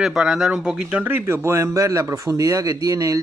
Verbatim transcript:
Para andar un poquito en ripio pueden ver la profundidad que tiene el